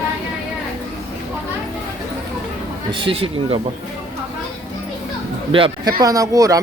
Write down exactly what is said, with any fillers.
시식인가 봐. 햇반하고 라면